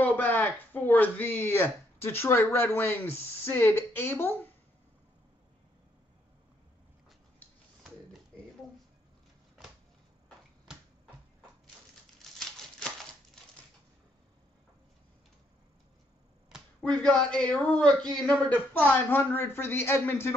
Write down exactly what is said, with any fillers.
Throwback for the Detroit Red Wings, Sid Abel. Sid Abel. We've got a rookie number to five hundred for the Edmonton